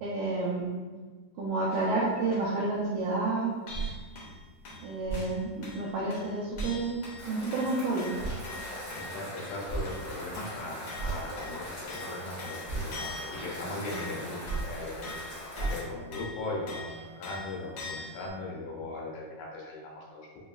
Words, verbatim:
em, como aclararte, bajar la ansiedad. eh, Me parece súper, como súper notable. Ya expresar todos los problemas a, a los problemas y que está muy bien que hacer un grupo y vamos sacando y vamos comentando y luego a determinantes ahí llegamos todos juntos.